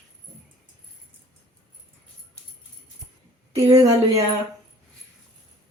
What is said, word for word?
तीळ घालूया.